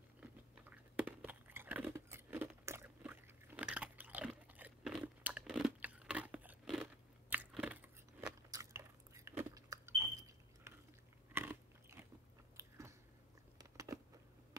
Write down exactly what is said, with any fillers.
(no speech)